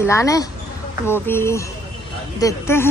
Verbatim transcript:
खिलाने, वो भी देखते हैं।